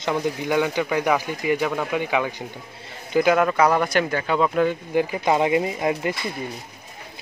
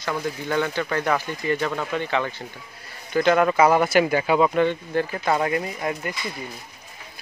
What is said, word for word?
আমাদের বিলাল এন্টারপ্রাইজে আসলেই পেয়ে যাবেন আপনার এই কালেকশনটা। তো এটার আরও কালার আছে, আমি দেখাবো আপনাদেরকে, তার আগে আমি অ্যাড্রেসটি দিয়ে নিই।